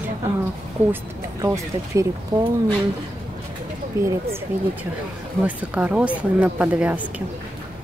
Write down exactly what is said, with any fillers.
Куст просто переполнен. Перец, видите, высокорослый на подвязке.